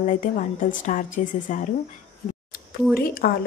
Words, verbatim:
వాళ్ళైతే వంటలు స్టార్ట్ చేసేసారు. పూరి ఆలు